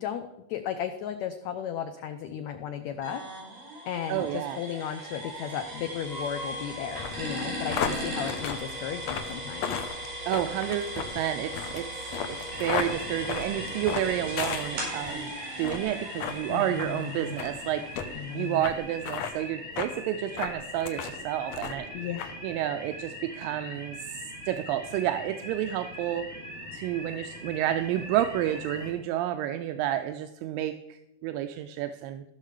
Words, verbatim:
don't get like, I feel like there's probably a lot of times that you might wanna give up, Oh, and just yeah. holding on to it because that big reward will be there, you know, but I can see how it can be discouraging sometimes. Oh, one hundred percent. It's it's it's very discouraging, and you feel very alone um, doing it because you are your own business. Like you are the business, so you're basically just trying to sell yourself, and it, Yeah. you know, it just becomes difficult. So yeah, it's really helpful to when you're when you're at a new brokerage or a new job or any of that is just to make relationships and